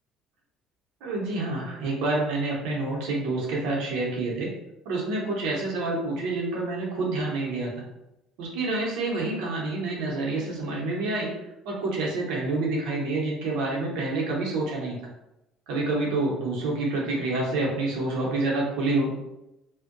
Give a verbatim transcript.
अ, जी हाँ, एक बार मैंने अपने नोट्स एक दोस्त के साथ शेयर किए थे और उसने कुछ ऐसे सवाल पूछे जिन पर मैंने खुद ध्यान नहीं दिया था। उसकी राय से वही कहानी नए नज़रिए से समझ में भी आई और कुछ ऐसे पहलू भी दिखाई दिए जिनके बारे में पहले कभी सोचा नहीं था। कभी-कभी तो दूसरों की प्रतिक्रिया से अपनी सोच और भी ज़्यादा खुली हो।